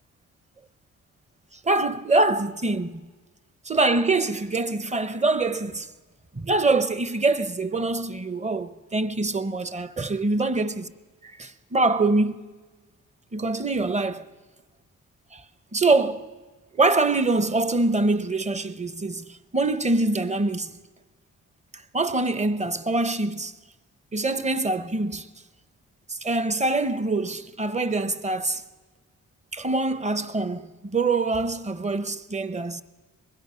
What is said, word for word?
That's what, that's the thing. So that in case if you get it, fine. If you don't get it, that's what we say. If you get it, it's a bonus to you. Oh, thank you so much. I appreciate it. If you don't get it, back with me. You continue your life. So, why family loans often damage relationship is this: money changes dynamics. Once money enters, power shifts, resentments are built, um, silent grows, avoidance starts, common outcome, borrowers avoid lenders.